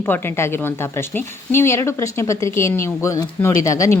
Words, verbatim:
Important ಆಗಿರುವಂಥ ಪ್ರಶ್ನೆ. ನೀವು ಎರಡು ಪ್ರಶ್ನೆ ಪತ್ರಿಕೆಯನ್ನು ನೀವು ನೋಡಿದಾಗ ನಿಮ್ಮ